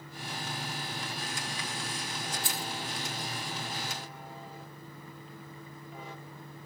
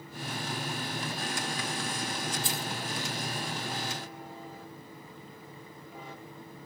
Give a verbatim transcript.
(no speech)